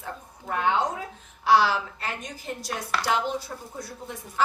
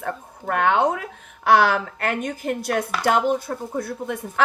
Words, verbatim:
a crowd. Um, and you can just double, triple, quadruple this.